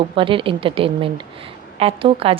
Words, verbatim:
ওপারের এন্টারটেনমেন্ট। এত কাজ